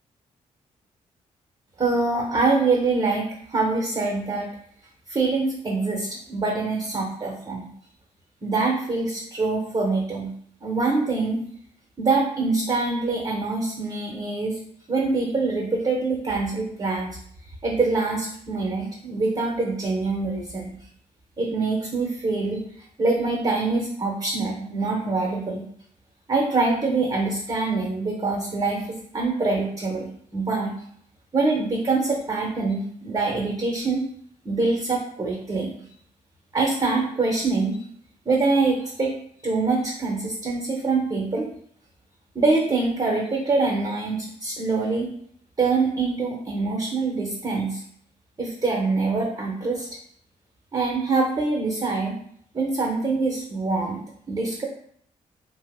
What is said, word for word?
Uh, I really like how you said that feelings exist but in a softer form. That feels true for me too. One thing that instantly annoys me is when people repeatedly cancel plans at the last minute without a genuine reason. It makes me feel like my time is optional, not valuable. I try to be understanding because life is unpredictable, but when it becomes a pattern, the irritation builds up quickly. I start questioning whether I expect too much consistency from people. Do you think a repeated annoyance slowly turn into emotional distance if they are never addressed? And how do you decide when something is warmth, disgust,